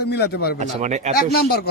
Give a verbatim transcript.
মিলাতে পারবে না, মানে এক নাম্বার